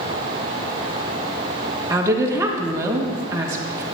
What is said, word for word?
How did it happen, Will? asked